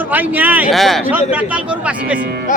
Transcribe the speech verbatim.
ভাই নাই সব দাতাল গরু বাসি বেশি